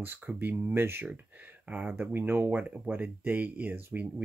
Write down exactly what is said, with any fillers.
could be measured, uh, that we know what, what a day is. We, we